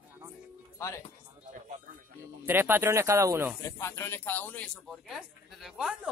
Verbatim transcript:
Vale. Tres patrones cada uno. Tres patrones cada uno, ¿y eso por qué? ¿Desde cuándo?